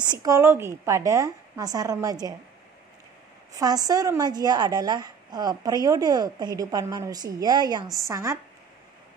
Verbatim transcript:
psikologi pada masa remaja. Fase remaja adalah e, periode kehidupan manusia yang sangat